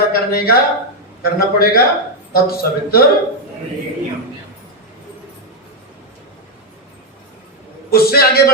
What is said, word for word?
करने का करना पड़ेगा तत्सवितुर्वरेण्यम। उससे आगे